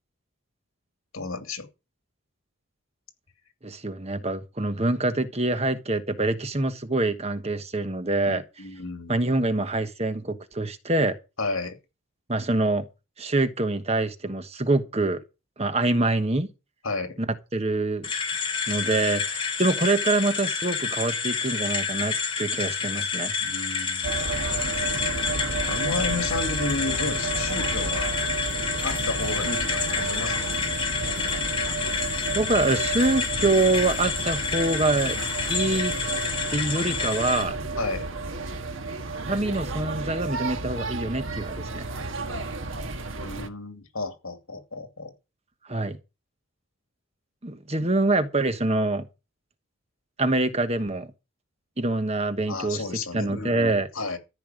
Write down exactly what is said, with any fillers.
どうなんでしょう。ですよね。やっぱこの文化的背景ってやっぱ歴史もすごい関係しているので、うんまあ、日本が今敗戦国として、はい、まあ、その宗教に対してもすごく、まあ、曖昧になってるので、はい、でもこれからまたすごく変わっていくんじゃないかなっていう気がしてますね。うん。山上さん的にどうですか？宗教はあった方がいいとか思いますか？僕は宗教はあった方がいいっていうよりかは、はい、神の存在は認めた方がいいよねっていう話ですね。はあはあはあはあ。はい。自分はやっぱりそのアメリカでもいろんな勉強をしてきたので、はい、